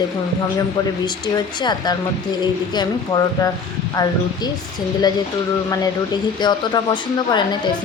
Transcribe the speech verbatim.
দেখুন ঝমঝম করে বৃষ্টি হচ্ছে, আর তার মধ্যে এইদিকে আমি পরোটা আর রুটি, সিন্ডিলা যেহেতু মানে রুটি খেতে অতটা পছন্দ করে না, তাই